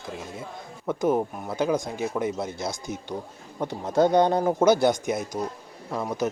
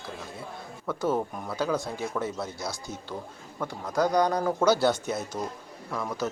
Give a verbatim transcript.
ನಾಗರಿಕರಿಗೆ. ಮತ್ತು ಮತಗಳ ಸಂಖ್ಯೆ ಕೂಡ ಈ ಬಾರಿ ಜಾಸ್ತಿ ಇತ್ತು ಮತ್ತು ಮತದಾನವೂ ಕೂಡ ಜಾಸ್ತಿ ಆಯಿತು. ಮತ್ತು